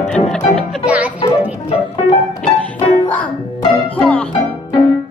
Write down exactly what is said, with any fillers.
Dad,